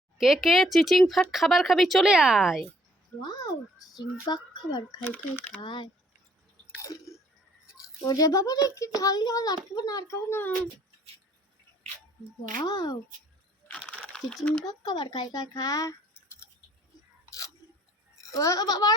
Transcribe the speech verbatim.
কে কে চিচিং ফাঁক খাবার খাবি চলে আয়। ওয়াও চিচিং ফাঁক খাবার খাই খাই খাই। ওরে বাবা রে কি ঝাল ঝাল আর খাবো না আর খাবো না। ওয়াও চিচিং ফাঁক খাবার খাই খাই খা। ও বাবা